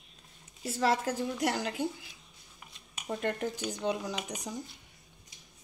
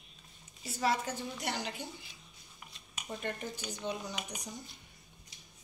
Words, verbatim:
इस बात का जरूर ध्यान रखें पोटैटो चीज़ बॉल बनाते समय।